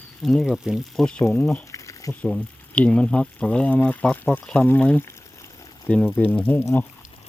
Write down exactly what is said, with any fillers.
อันนี้ก็เป็นกุศลเนาะกุศลกิ่งมันหักก็เลยเอามาปักปักทำไว้เป็นเป็นหุเนาะ